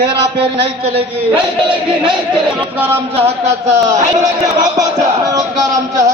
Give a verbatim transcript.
हेरा फेरी नहीं चलेगी, नहीं चलेगी, नहीं चलेगी। बेरोजगार आमच्या हक्काचा, बेरोजगार आमच्या